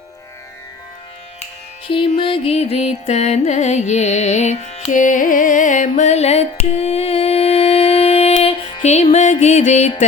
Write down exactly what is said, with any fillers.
Himagiri தனையே ஹேமலத்து Himagiri